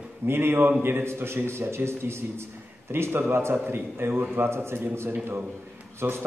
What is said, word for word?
milión deväťstošesťdesiatšesť tisíc tristodvadsaťtri eur dvadsaťsedem centov.